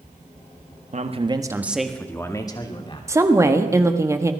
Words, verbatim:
When I'm convinced I'm safe with you, I may tell you about it. Some way, in looking at him,